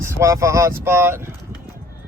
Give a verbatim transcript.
Wi-Fi hotspot.